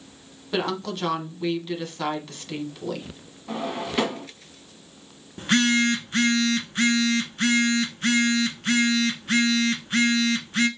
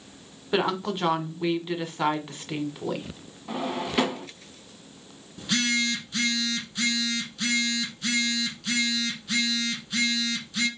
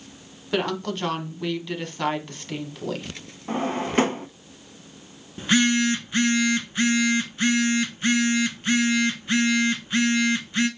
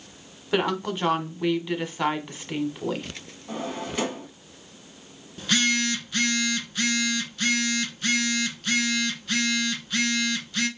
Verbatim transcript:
But Uncle John waved it aside disdainfully.